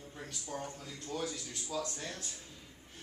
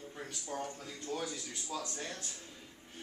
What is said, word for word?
Bring Spar off my new toys, these new squat stands.